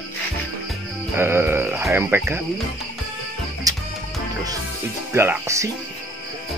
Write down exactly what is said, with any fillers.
uh, H M P K, terus Galaxy.